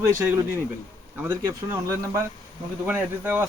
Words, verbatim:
সেগুলো নিয়ে নেবেন। আমাদের ক্যাপশনে অনলাইন নাম্বার, আমাকে দোকানে অ্যাড্রেস দেওয়া